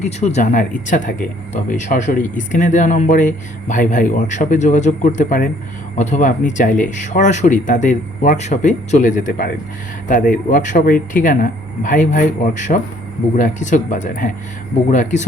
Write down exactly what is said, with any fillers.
কিছু জানার ইচ্ছা থাকে তবে সরাসরি স্ক্রিনে দেওয়া নম্বরে ভাই ভাই ওয়ার্কশপে যোগাযোগ করতে পারেন, অথবা আপনি চাইলে সরাসরি তাদের ওয়ার্কশপে চলে যেতে পারেন। তাদের ওয়ার্কশপের ঠিকানা ভাই ভাই ওয়ার্কশপ, বগুড়া কিচক বাজার। হ্যাঁ, বগুড়া কিচক